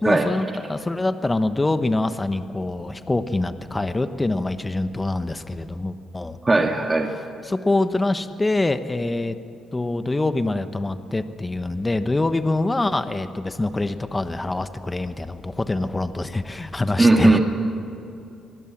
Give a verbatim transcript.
まあ、それはい。の、それだったら、あの、土曜日の朝に、こう、飛行機になって帰るっていうのが、まあ、一応順当なんですけれども、はい。はい。そこをずらして、えーっと、土曜日まで泊まってっていうんで、土曜日分は、えーっと、別のクレジットカードで払わせてくれ、みたいなことをホテルのフロントで話して、うんうん。